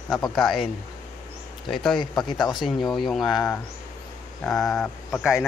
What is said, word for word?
na pagkain. So ito, ipakita ko sa inyo yung uh, uh, pagkain